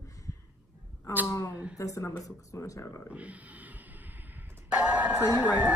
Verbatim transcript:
Um, that's the number two consumer chat about you. So you ready?